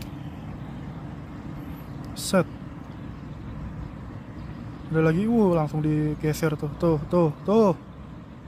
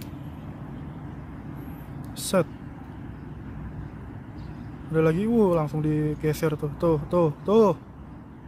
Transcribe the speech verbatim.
Set. Ada lagi, uh langsung digeser tuh, tuh, tuh, tuh.